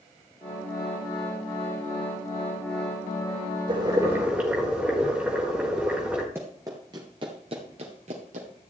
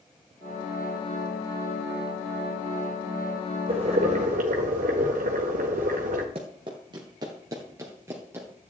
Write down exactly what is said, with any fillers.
(no speech)